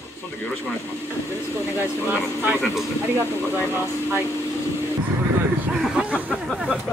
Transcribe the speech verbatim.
その時よろしくお願いします。よろしくお願いします。すみません、突然。ありがとうございます。はい。